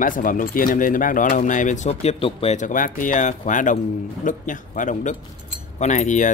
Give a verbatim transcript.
Mã sản phẩm đầu tiên em lên cho bác đó là hôm nay bên shop tiếp tục về cho các bác cái khóa đồng Đức nhá, khóa đồng Đức. Con này thì